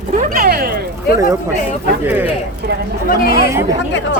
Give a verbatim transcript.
두 개. 두 개. 두 개. 어머니 한 개 더.